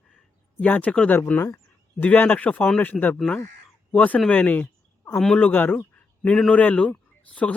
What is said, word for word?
యాచకుల తరపున, దివ్యాంరక్ష ఫౌండేషన్ తరపున ఓసనవేణి అమ్ముళ్ళు గారు నిండు నూరేళ్ళు సుఖ